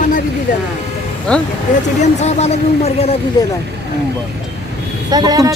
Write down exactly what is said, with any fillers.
दिलेला चिडियन साहेबाला बी उमरग्याला दिलेला आहे.